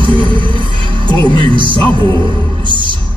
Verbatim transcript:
¡Comenzamos!